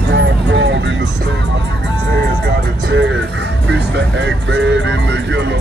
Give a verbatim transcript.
Got a tag, bitch, the act bad in the yellow.